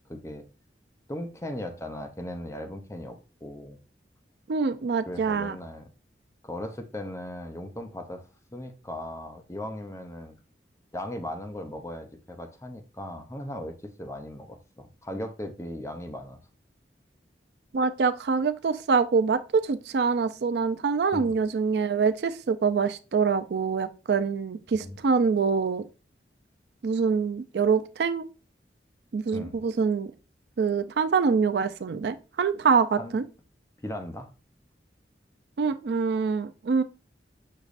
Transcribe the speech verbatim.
그게 뚱캔이었잖아. 걔네는 얇은 캔이 없고. 응, 그래서 맞아. 맨날 그 어렸을 때는 용돈 받았으니까 이왕이면은 양이 많은 걸 먹어야지 배가 차니까 항상 웰치스 많이 먹었어. 가격 대비 양이 많아서. 맞아. 가격도 싸고 맛도 좋지 않았어. 난 응, 탄산음료 중에 웰치스가 맛있더라고. 약간 응, 비슷한 뭐 무슨 여러 탱 무슨 응. 무슨 그 탄산음료가 있었는데 한타 한 같은? 비란다? 응응응